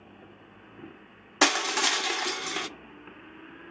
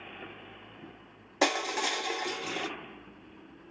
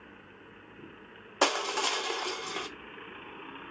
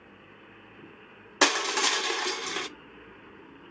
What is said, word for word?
(no speech)